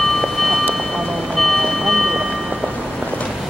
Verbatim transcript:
あのー、安藤